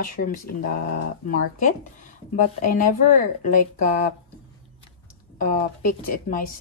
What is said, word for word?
mushrooms in the market, but I never like uh, uh, picked it myself.